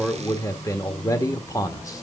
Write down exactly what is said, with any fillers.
would have been already upon us.